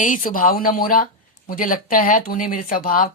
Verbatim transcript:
यही स्वभाव ना मोरा, मुझे लगता है तूने मेरे स्वभाव